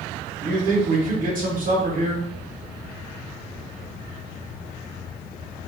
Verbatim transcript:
Do you think we could get some supper here?